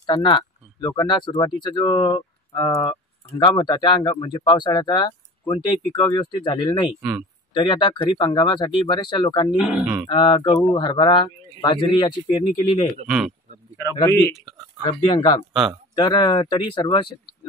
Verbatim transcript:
असताना लोकांना सुरुवातीचा जो हंगाम होता त्या हंगाम म्हणजे पावसाळ्याचा कोणतेही पिकं व्यवस्थित झालेले नाही, तरी आता खरीप हंगामासाठी बऱ्याचशा लोकांनी गहू, हरभरा, बाजरी याची पेरणी केलेली आहे रब्बी रब्बी हंगाम. तर तरी सर्व